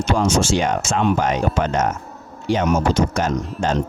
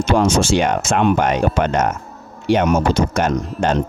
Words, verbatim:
bantuan sosial sampai kepada yang membutuhkan dan